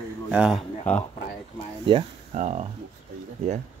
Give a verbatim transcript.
à, à. Yeah. Uh, yeah.